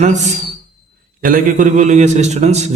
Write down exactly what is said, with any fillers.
Students, L I K koribologya students.